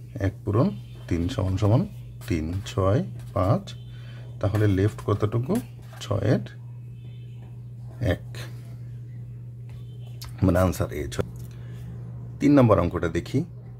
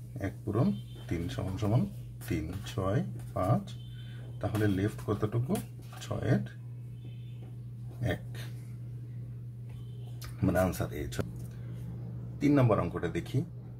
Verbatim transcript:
এক পূরণ তিন সমান সমান তিন, ছয় পাঁচ, তাহলে লেফট কতটুকু ছয়ের এক, মানে আনসার এ। তিন নম্বর অঙ্কটা দেখি।